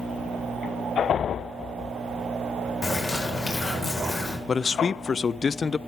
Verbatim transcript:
But a sweep for so distant a